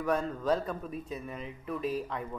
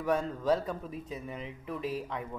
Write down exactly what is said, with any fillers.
Everyone, welcome to the channel. Today I want